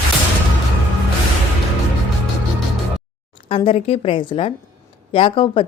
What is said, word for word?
అందరికీ praise lord. యాకోబు